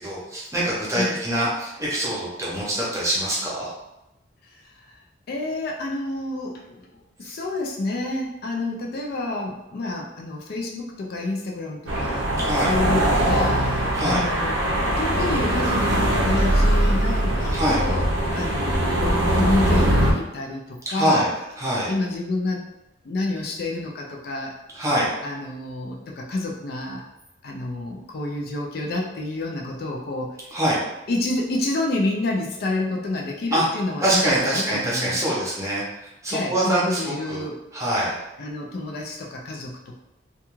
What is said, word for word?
ど、何か具体的なエピソードってお持ちだったりしますか？ええ、あの、そうですね。あの、例えば、まあ、あの、Facebook とか Instagram とか、そういうのでは、あはい。の、特にまだね、友達がいるはい。人と、あの、コミュニケートできたりとか、はいはい。今自分が何をしているのかとか、はい。あの、とか家族が、あの、こういう状況だっていうようなことをこう、はい。一度一度にみんなに伝えることができるっていうあ、のは確かに確かに確かにそうですね。そこええ、はそういうふうにすごく言う、はい。あの、友達とか家族と